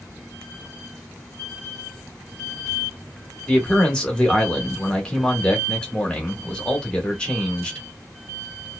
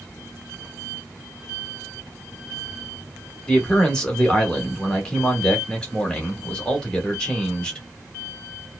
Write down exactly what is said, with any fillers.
The appearance of the island when I came on deck next morning was altogether changed.